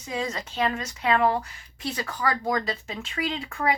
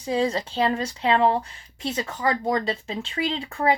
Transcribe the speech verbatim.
This is a canvas panel piece of cardboard that's been treated correctly.